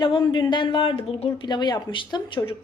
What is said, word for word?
Pilavım dünden vardı. Bulgur pilavı yapmıştım çocuk